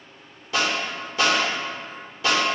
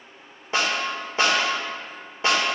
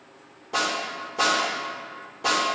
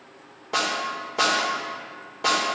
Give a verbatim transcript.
(no speech)